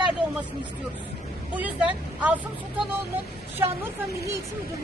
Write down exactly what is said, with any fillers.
olmasını istiyoruz. Bu yüzden Asım Sultanoğlu'nun Şanlıurfa Milli Eğitim Müdürlüğü